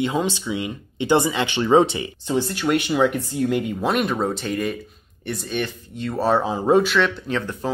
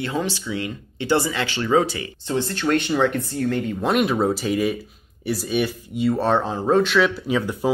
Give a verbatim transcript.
the home screen, it doesn't actually rotate. So a situation where I could see you maybe wanting to rotate it is if you are on a road trip and you have the phone